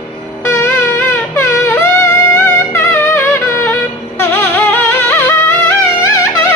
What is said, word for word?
(no speech)